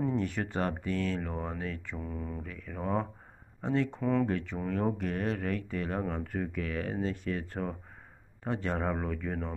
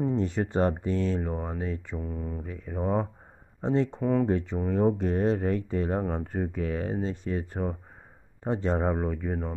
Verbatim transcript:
你学杂定咯，你种的咯，你空个种有个，来得了俺做个那些错，他加入了就喏。